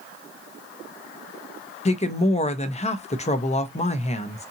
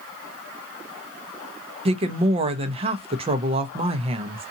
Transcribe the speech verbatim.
taken more than half the trouble off my hands.